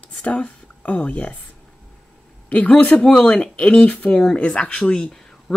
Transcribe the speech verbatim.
stuff. Oh yes. A growth step oil in any form is actually